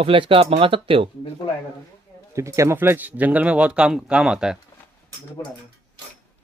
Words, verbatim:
Camouflage का आप मंगा सकते हो? बिल्कुल आएगा सर, क्योंकि कैमोफ्लेज जंगल में बहुत काम काम आता है। बिल्कुल आएगा।